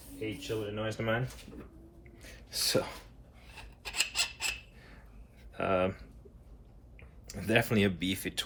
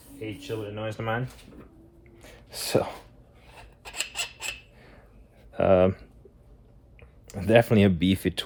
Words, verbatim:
Eet chili-noista, man. So, uh, definitely a beefy